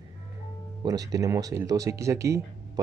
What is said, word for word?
Bueno, si tenemos el dos equis aquí,